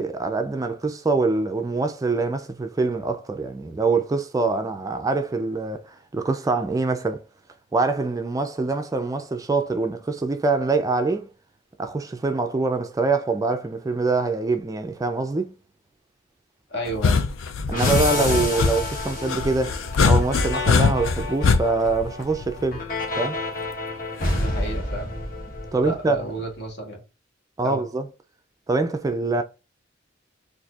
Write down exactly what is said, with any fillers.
على قد ما القصة وال- والممثل اللي هيمثل في الفيلم الأكتر. يعني لو القصة أنا عارف ال- القصة عن إيه مثلا، وعارف إن الممثل ده مثلا ممثل شاطر وإن القصة دي فعلا لايقة عليه، أخش الفيلم على طول وأنا مستريح وأبقى عارف إن الفيلم ده هيعجبني. يعني فاهم قصدي؟ ايوه ايوه. إنما بقى لو لو القصة مش قد كده، أو الممثل مثلا اللي أنا ما بحبوش، فمش هخش الفيلم. فاهم؟ دي حقيقة فعلا. طب لا، أنت. وجهة نظر يعني. اه كمل. بالظبط. طب انت في ال...